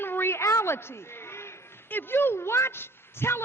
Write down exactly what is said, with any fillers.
reality. If you watch television,